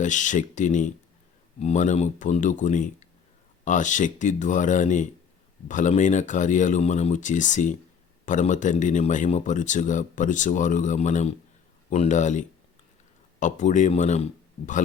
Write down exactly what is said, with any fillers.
శక్తిని మనము పొందుకుని ఆ శక్తి ద్వారానే బలమైన కార్యాలు మనము చేసి పరమ తండ్రిని మహిమపరుచుగా పరుచువారుగా మనం ఉండాలి. అప్పుడే మనం బల